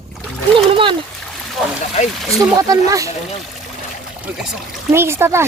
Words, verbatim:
Ano mo naman? Gusto mo katan na? May isda pa.